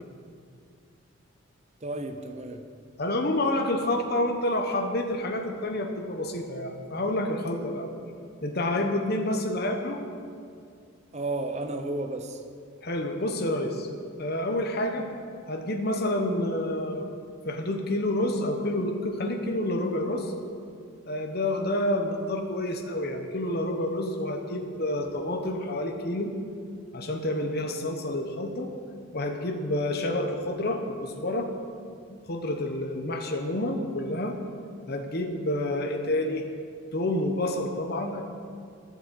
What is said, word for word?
طيب تمام. على العموم هقول لك الخلطه، وانت لو حبيت الحاجات التانيه بتبقى بسيطه يعني، فهقول لك الخلطه الاول. انت هيبقوا اتنين بس اللي هياكلوا؟ اه انا وهو بس. حلو. بص يا ريس، اول حاجه هتجيب مثلا في حدود كيلو رز او كيلو، خليك كيلو الا ربع رز، ده ده مقدار كويس قوي يعني، كيلو الا ربع رز. وهتجيب طماطم حوالي كيلو عشان تعمل بيها الصلصه للخلطه. وهتجيب شبت وخضره وكزبره، خضره المحشي عموما كلها. هتجيب ايه تاني؟ توم وبصل طبعا.